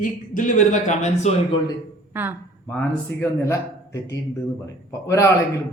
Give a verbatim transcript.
ഈ ഇതിൽ വരുന്ന കമന്റ്സ് നോക്കിക്കോളി, മാനസിക നില തെറ്റിയിട്ടുണ്ട് എന്ന് പറയും. ഒരാളെങ്കിലും